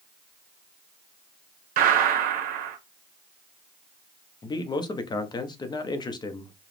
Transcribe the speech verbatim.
Indeed, most of the contents did not interest him.